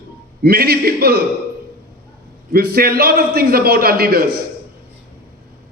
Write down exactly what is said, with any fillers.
Many people will say a lot of things about our leaders.